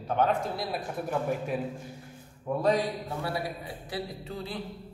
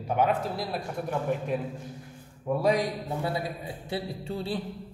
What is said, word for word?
طب عرفت منين انك هتضرب بيتين؟ والله لما انا اتنين دي